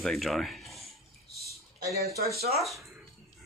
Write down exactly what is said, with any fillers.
Like Johnny. And then soy sauce.